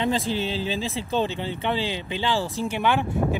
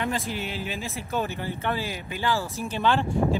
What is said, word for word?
En cambio, si le vendés el cobre con el cable pelado sin quemar,